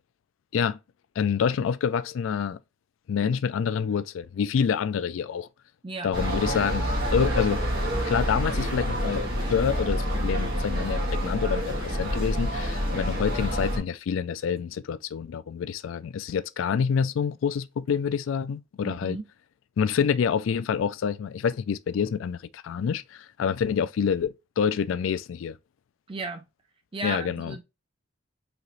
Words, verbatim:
Ja, in Deutschland aufgewachsener Mensch mit anderen Wurzeln, wie viele andere hier auch. Ja. Darum würde ich sagen, ir also, klar, damals ist vielleicht noch, äh, Flirt oder das Problem, sagen wir, mehr prägnant oder mehr präsent gewesen, aber in der heutigen Zeit sind ja viele in derselben Situation. Darum würde ich sagen, ist es jetzt gar nicht mehr so 'n großes Problem, würde ich sagen. Oder halt Mhm. man findet ja auf jeden Fall auch, sage ich mal ich weiß nicht, wie es bei dir ist mit amerikanisch, aber man findet ja auch viele Deutsch-Vietnamesen hier. Ja. Ja, Ja, genau. also